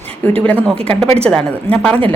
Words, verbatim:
യൂട്യൂബിലൊക്കെ നോക്കി കണ്ടുപഠിച്ചതാണിത്. ഞാൻ പറഞ്ഞല്ലോ